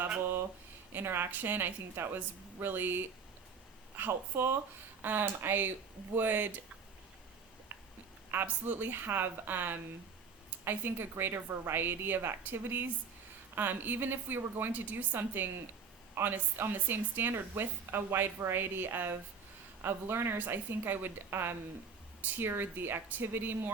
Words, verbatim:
level interaction. I think that was really helpful. Um, I would absolutely have, um, I think, a greater variety of activities. Um, even if we were going to do something on a, on the same standard with a wide variety of of learners, I think I would um, tier the activity more